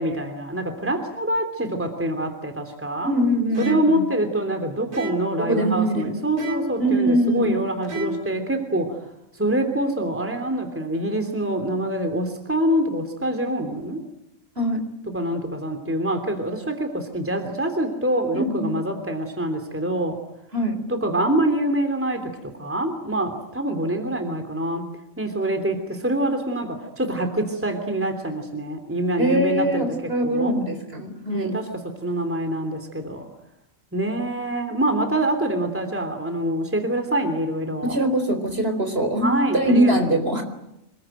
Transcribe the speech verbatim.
みたいな、なんかプラチナバッジとかっていうのがあって、確か、うんうん、それを持ってるとなんかどこのライブハウスもそうそうそうっていうんですごいいろいろはしごして、結構それこそあれなんだっけな、イギリスの名前でオスカーなんとかオスカー・ジェローム、はい、とかなんとかさんっていう、まあけど私は結構好き、ジャズ、ジャズとロックが混ざったような人なんですけど、はい、とかがあんまり有名じゃない時とか、まあ多分ごねんぐらい前かなにそう入れていって、それは私もなんかちょっと発掘した気になっちゃいましたね。有名、有名になってるんですけど、えー、オスカー・ブロームですか、うん、確かそっちの名前なんですけどねえ、まあまた後でまたじゃあ、あの教えてくださいね、いろいろ。こちらこそこちらこそ、はい、だいにだんでも。